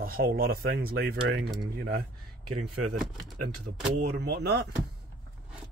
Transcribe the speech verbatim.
a whole lot of things, levering and, you know, getting further into the board and whatnot.